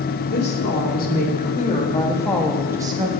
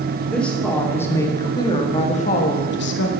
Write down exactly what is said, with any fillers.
This thought is made clearer by the following discovery.